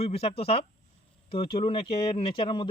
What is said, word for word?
বিষাক্ত সাপ। তো চলুন একে নেচারের মধ্যে